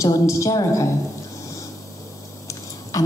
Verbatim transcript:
Jordan to Jericho.